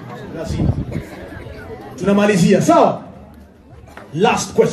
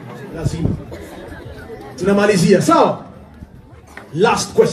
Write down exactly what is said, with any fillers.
Lazima. Tunamalizia, sawa? Last question.